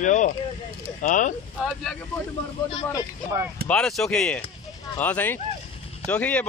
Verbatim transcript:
हाँ बारह चौखे ये हाँ सही चौखे ये